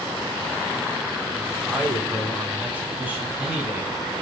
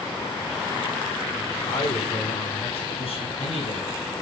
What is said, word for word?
I was there when I asked if she anyway.